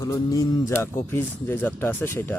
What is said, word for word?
হলো নিনজা কফিজ যে জাতটা আছে সেটা।